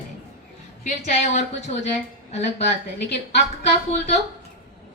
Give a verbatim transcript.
फिर चाहे और कुछ हो जाए अलग बात है, लेकिन अक का फूल तो